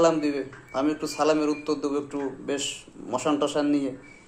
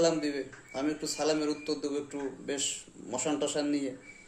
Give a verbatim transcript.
সালাম দিবে, আমি একটু সালামের উত্তর দেবো একটু বেশ মশান টশান নিয়ে।